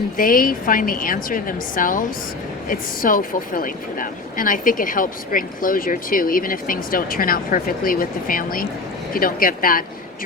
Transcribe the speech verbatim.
they find the answer themselves, it's so fulfilling for them. And I think it helps bring closure too, even if things don't turn out perfectly with the family. If you don't get that